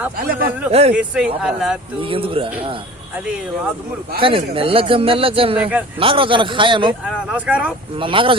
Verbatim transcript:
అది మెల్లగా మెల్లగా నాగరాజు హాయ్ అను. నమస్కారం నాగరాజు.